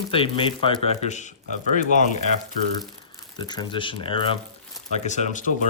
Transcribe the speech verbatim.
They made firecrackers uh, very long after the transition era. Like I said, I'm still learning.